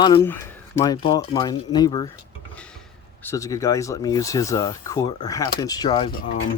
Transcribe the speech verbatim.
On my my neighbor, such a good guy. He's let me use his uh, quarter or half inch drive um,